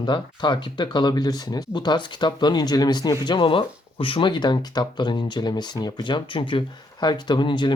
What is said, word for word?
da takipte kalabilirsiniz. Bu tarz kitapların incelemesini yapacağım ama hoşuma giden kitapların incelemesini yapacağım. Çünkü her kitabın incelemesi